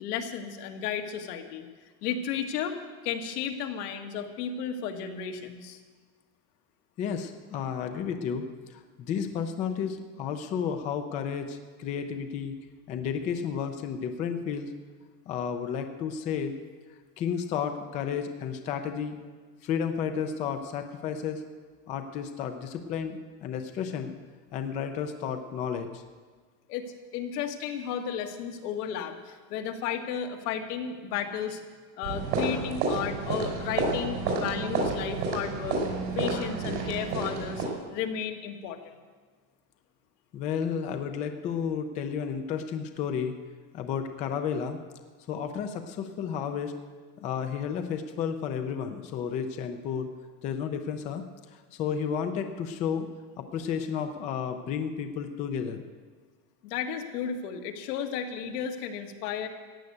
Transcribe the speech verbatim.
lessons, and guide society. Literature can shape the minds of people for generations. Yes, I agree with you. These personalities also how courage, creativity, and dedication works in different fields. Uh, would like to say, kings thought courage and strategy, freedom fighters thought sacrifices, artists thought discipline and expression, and writers thought knowledge. It's interesting how the lessons overlap, where the fighter fighting battles, uh, creating art, or writing values like hard work, patience, and care for others remain important. Well, I would like to tell you an interesting story about Caravela. So, after a successful harvest, uh, he held a festival for everyone, so rich and poor, there is no difference. Huh? So, he wanted to show appreciation of uh, bring people together. That is beautiful. It shows that leaders can inspire